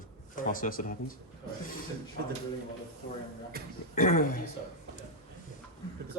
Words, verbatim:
Vice versa happens. Should the